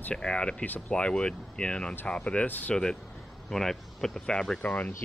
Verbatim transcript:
to add a piece of plywood in on top of this so that when I put the fabric on